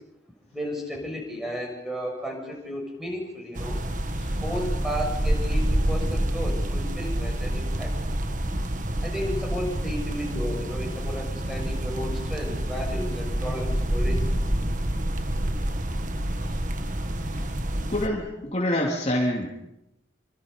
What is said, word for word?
build stability, and uh, contribute meaningfully. You know, both paths can lead to personal growth, fulfillment, and impact. I think it's about the individual. You know, it's about understanding your own strengths, values, and tolerance for risk. Couldn't couldn't have said